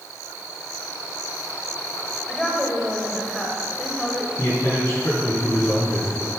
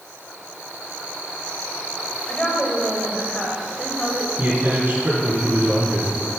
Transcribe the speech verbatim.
He intended strictly to his own business.